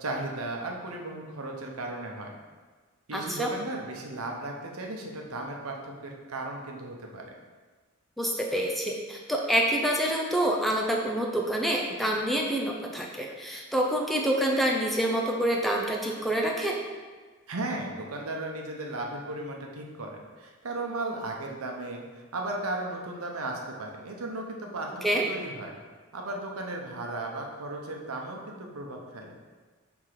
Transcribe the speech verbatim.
চাহিদা আর পরিবহন খরচের কারণে হয়। কিছু আচ্ছা, দোকানদার বেশি লাভ রাখতে চাইলে সেটা দামের পার্থক্যের কারণ কিন্তু হতে পারে। বুঝতে পেরেছি। তো একই বাজারেও তো আলাদা কোনো দোকানে দাম নিয়ে ভিন্নতা থাকে। তখন কি দোকানদার নিজের মতো করে দামটা ঠিক করে রাখেন? হ্যাঁ, দোকানদাররা নিজেদের লাভের পরিমাণটা ঠিক করেন। কারো মাল আগের দামে, আবার কারো নতুন দামে আসতে পারে, এজন্য কিন্তু ওকে। পার্থক্য তৈরি হয়। আবার দোকানের ভাড়া বা খরচের দামেও কিন্তু প্রভাব ফেলে।